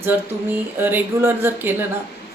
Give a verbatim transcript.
जर तुम्ही रेग्युलर जर केलं ना